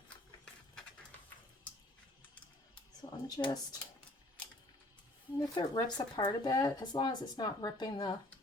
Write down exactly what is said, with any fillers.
So I'm just, and if it rips apart a bit, as long as it's not ripping the